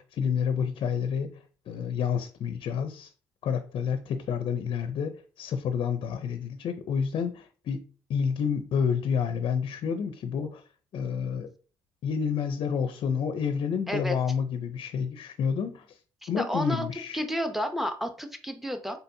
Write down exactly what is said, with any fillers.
filmlere bu hikayeleri e, yansıtmayacağız. Karakterler tekrardan ileride sıfırdan dahil edilecek. O yüzden bir ilgim öldü yani. Ben düşünüyordum ki bu e, Yenilmezler olsun, o evrenin Evet. devamı gibi bir şey düşünüyordum. İşte Ama onu atıp değilmiş. gidiyordu ama atıp gidiyordu.